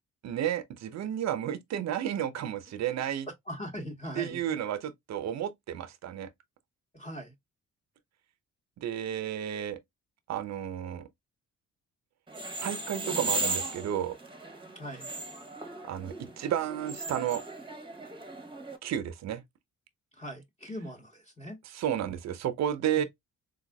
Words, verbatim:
ね、自分には向いてないのかもしれないっはいてはい。いうのはちょっと思ってましたね。はい。で、あの、大会とかもあるんですけど、はい。あの、一番下の級ですね。はい。級もあるわけですね。そうなんですよ。そこで